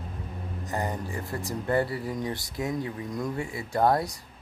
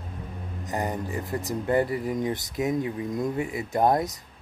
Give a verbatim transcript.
And if it's embedded in your skin, you remove it, it dies.